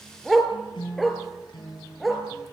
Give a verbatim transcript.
(no speech)